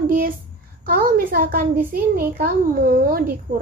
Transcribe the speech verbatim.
habis. Kalau misalkan di sini kamu dikurang